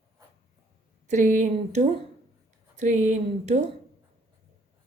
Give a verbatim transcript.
three into three into